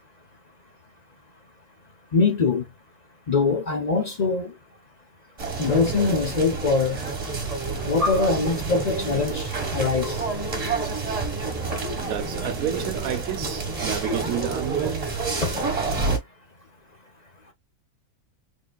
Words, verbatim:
Me too, though I'm also bracing myself for whatever unexpected challenge arises. That's adventure, I guess, navigating the unknown.